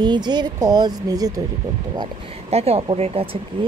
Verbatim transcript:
নিজের কজ নিজে তৈরি করতে পারে, তাকে অপরের কাছে গিয়ে